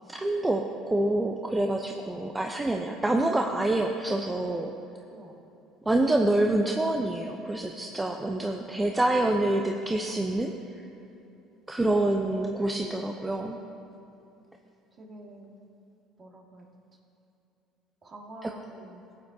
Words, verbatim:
산도 없고 그래가지고, 아 산이 아니라 나무가 아예 없어서 완전 넓은 초원이에요. 그래서 진짜 완전 대자연을 느낄 수 있는 그런 곳이더라고요. 되게 뭐라고 해야 되지? 광활하게